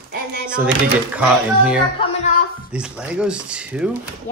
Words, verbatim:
And then so they could get caught Legos in here. Coming off. These Legos too? Yeah.